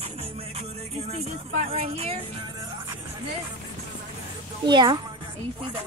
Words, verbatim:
You see this spot right here? This? Yeah. And you see the